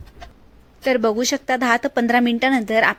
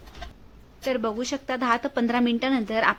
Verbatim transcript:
तर बघू शकता दहा ते पंधरा मिनिटानंतर